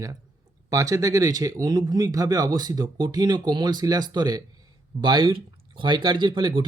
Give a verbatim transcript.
পাঁচের দাগে রয়েছে অনুভূমিকভাবে অবস্থিত কঠিন ও কোমল শিলাস্তরে বায়ুর ক্ষয়কার্যের ফলে গঠিত